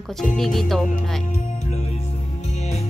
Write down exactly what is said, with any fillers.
có chữ digital đấy.